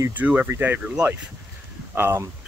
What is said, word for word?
you do every day of your life. Um,